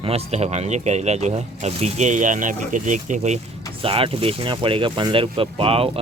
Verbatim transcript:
मस्त है भांजे करेला जो है। अब बिके या ना बिके देखते भाई। साठ बेचना पड़ेगा, पंद्रह रुपये पाव।